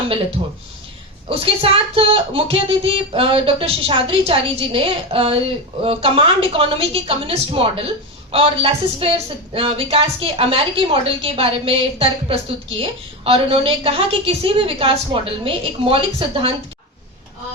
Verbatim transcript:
सम्मिलित हों। उसके साथ मुख्य अतिथि डॉक्टर शेषाद्रीचारी जी ने कमांड इकोनॉमी के कम्युनिस्ट मॉडल और लेसेस-फेयर विकास के अमेरिकी मॉडल के बारे में तर्क प्रस्तुत किए और उन्होंने कहा कि किसी भी विकास मॉडल में एक मौलिक सिद्धांत